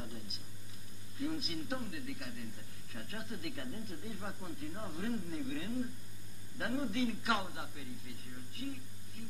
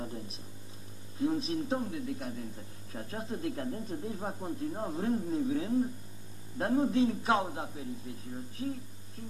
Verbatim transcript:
decadență. E un simptom de decadență. Și această decadență deci va continua vrând nevrând, dar nu din cauza perifericilor, ci fiind